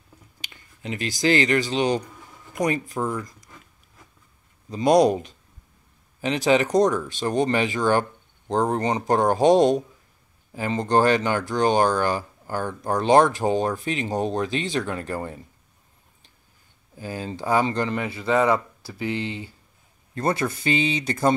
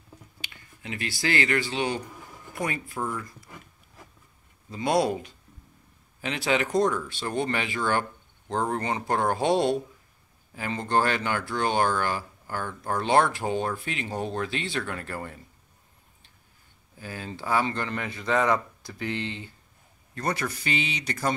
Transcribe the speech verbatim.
And if you see, there's a little point for the mold, and it's at a quarter. So we'll measure up where we want to put our hole, and we'll go ahead and our drill our uh, our our large hole, our feeding hole, where these are going to go in. And I'm going to measure that up to be, you want your feed to come